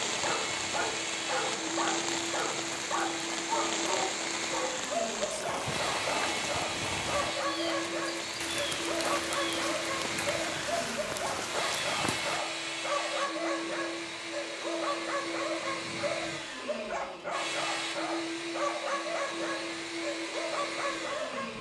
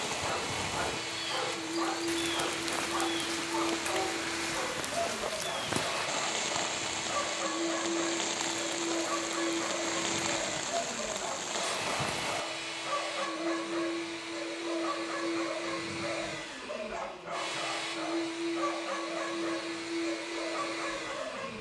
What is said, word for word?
(no speech)